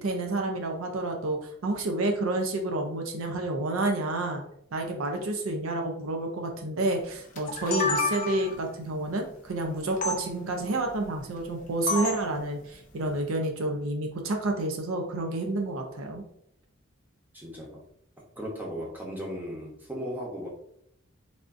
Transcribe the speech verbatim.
있는 사람이라고 하더라도 아, 혹시 왜 그런 식으로 업무 진행하길 원하냐 나에게 말해줄 수 있냐라고 물어볼 것 같은데 어, 저희 윗세대 같은 경우는 그냥 무조건 지금까지 해왔던 방식을 좀 고수해라라는 이런 의견이 좀 이미 고착화돼 있어서 그런 게 힘든 것 같아요. 진짜 막 그렇다고 막 감정 소모하고 막